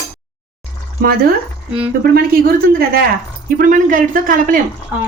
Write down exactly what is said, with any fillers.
మధు ఇప్పుడు మనకి ఎగురుతుంది కదా, ఇప్పుడు మనం గరిటతో కలపలేం.